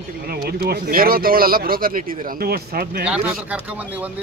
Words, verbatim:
ಒಂದು ವರ್ಷ ನೇರವಾಗಿ ತಗೊಳ್ಳಲ್ಲ ಬ್ರೋಕರ್ ಇಟ್ಟಿದ್ದೀರಾ ಒಂದು ವರ್ಷ ಸಾಧನೆ ಕರ್ಕೊಂಡ್ ಬಂದಿ